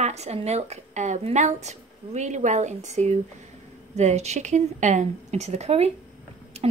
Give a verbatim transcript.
fats and milk uh, melt really well into the chicken, um, into the curry.